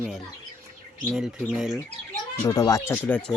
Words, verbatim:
Male male female দুটো বাচ্চা তুলেছে।